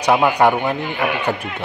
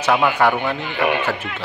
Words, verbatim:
sama Karungan ini kamu kan juga.